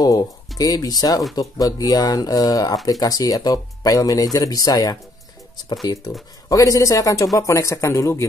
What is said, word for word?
Oke, bisa untuk bagian uh, aplikasi atau file manager bisa ya. Seperti itu. Oke, di sini saya akan coba koneksikan dulu